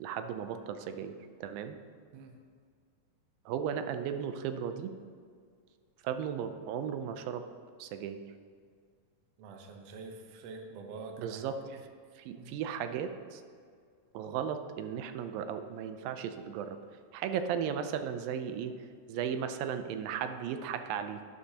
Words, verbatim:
لحد ما بطل سجاير. تمام. مم. هو نقل لابنه الخبرة دي، فابنه ب- عمره ما شرب سجاير. ما عشان شايف شايف بابا كان بالظبط. عادي. في في حاجات غلط ان احنا نجرب او ما ينفعش تتجرب. حاجة تانية مثلا زي ايه؟ زي مثلا ان حد يضحك عليك